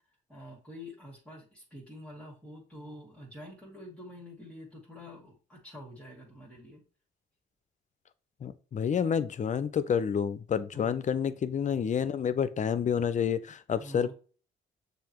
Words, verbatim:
अ, कोई आस-पास स्पीकिंग वाला हो तो अ, जॉइन कर लो एक दो महीने के लिए तो थोड़ा अच्छा हो जाएगा तुम्हारे लिए। भैया मैं ज्वाइन तो कर लूँ, पर हुँ, ज्वाइन करने के लिए ना ये है ना, मेरे पास टाइम भी होना चाहिए। अब सर हुँ।